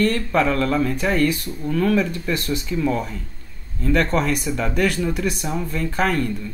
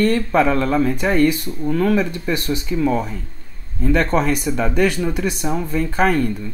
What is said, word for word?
E, paralelamente a isso, o número de pessoas que morrem em decorrência da desnutrição vem caindo.